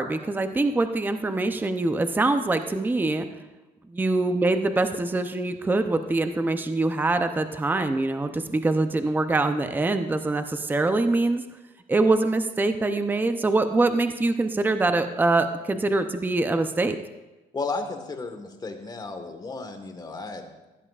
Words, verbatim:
because I think with the information you it sounds like to me, you made the best decision you could with the information you had at the time, you know, just because it didn't work out in the end doesn't necessarily means it was a mistake that you made. So what what makes you consider that a uh, consider it to be a mistake? Well, I consider it a mistake now. Well, one, you know, I had